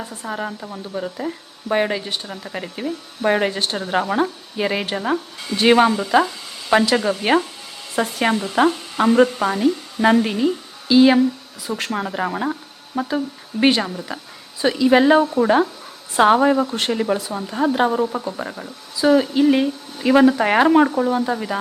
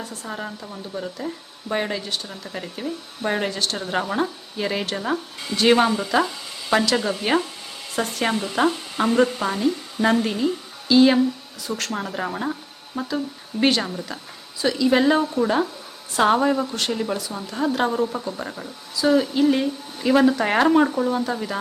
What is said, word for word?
ರಸಸಾರ ಅಂತ ಒಂದು ಬರುತ್ತೆ, ಬಯೋಡೈಜೆಸ್ಟರ್ ಅಂತ ಕರಿತೀವಿ. ಬಯೋಡೈಜೆಸ್ಟರ್ ದ್ರಾವಣ, ಎರೆಜಲ, ಜೀವಾಮೃತ, ಪಂಚಗವ್ಯ, ಸಸ್ಯಾಮೃತ, ಅಮೃತ್ಪಾನಿ, ನಂದಿನಿ, ಇ ಎಂ ಸೂಕ್ಷ್ಮಾಣು ದ್ರಾವಣ ಮತ್ತು ಬೀಜಾಮೃತ. ಸೊ ಇವೆಲ್ಲವೂ ಕೂಡ ಸಾವಯವ ಕೃಷಿಯಲ್ಲಿ ಬಳಸುವಂತಹ ದ್ರವರೂಪ ಗೊಬ್ಬರಗಳು. ಸೊ ಇಲ್ಲಿ ಇವನ್ನು ತಯಾರು ಮಾಡಿಕೊಳ್ಳುವಂಥ ವಿಧಾನ